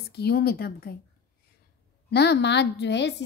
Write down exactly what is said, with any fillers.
सिसकियों में दब गई ना। माँ जो है